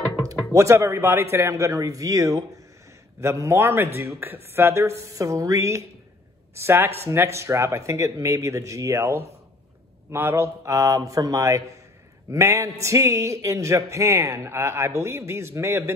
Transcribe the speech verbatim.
What's up, everybody? Today I'm going to review the Marmaduke Feather three Sax neck strap. I think it may be the G L model um, from my man T in Japan. Uh, I believe these may have been